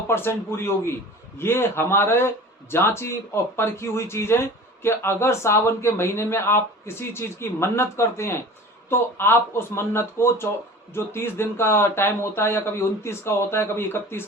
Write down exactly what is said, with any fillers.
Percent पूरी होगी। ये हमारे जांची और परखी हुई चीज है कि अगर सावन के महीने में आप किसी चीज की मन्नत करते हैं तो आप उस मन्नत को जो तीस दिन का टाइम होता है या कभी उनतीस का होता है, कभी इकतीस